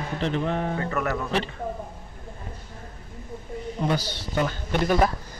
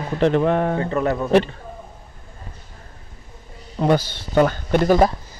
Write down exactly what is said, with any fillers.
कुठं रे बा पेट्रोल आहे बस चला कधी चलता